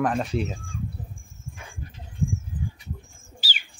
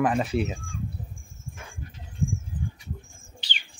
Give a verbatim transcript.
معنا فيها.